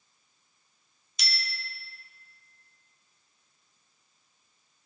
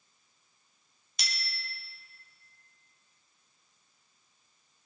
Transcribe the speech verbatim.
(no speech)